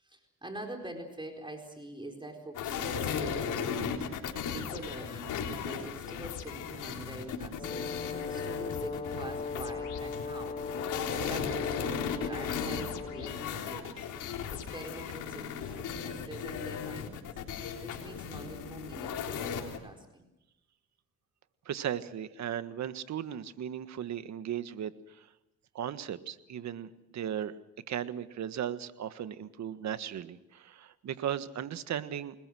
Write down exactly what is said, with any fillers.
Another benefit I see is that focusing on skills is easier to learn because instead of sitting and memorizing answers, students they can ask why and how. That makes the creativity, experimental thinking, critical thinking, which makes knowledge more meaningful and long lasting. Precisely, and when students meaningfully engage with concepts, even their academic results often improve naturally because understanding